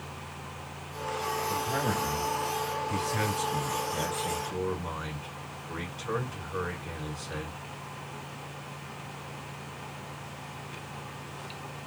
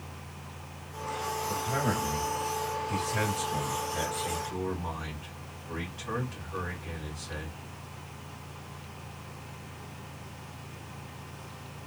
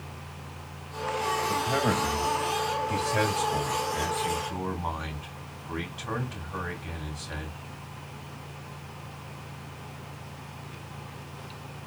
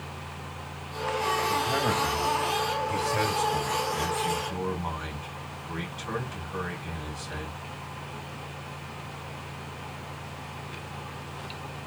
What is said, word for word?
Apparently, he sensed my dancing through her mind, for he turned to her again and said,